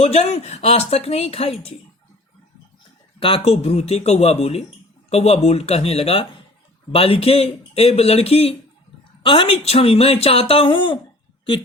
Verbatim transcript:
भोजन आज तक नहीं खाई थी। काको ब्रूते, कौवा बोले, कौवा बोल कहने लगा, बालिके, ए लड़की, अहम इच्छामि, मैं चाहता हूं